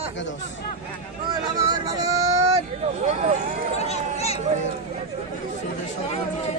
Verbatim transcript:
Eকাদশ